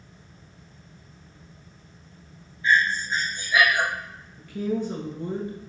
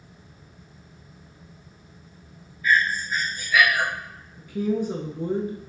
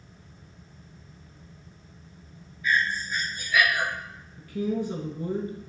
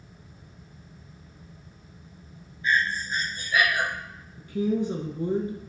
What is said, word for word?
King was a word?